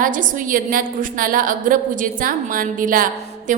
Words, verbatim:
राजसूय यज्ञात कृष्णाला अग्रपूजेचा मान दिला.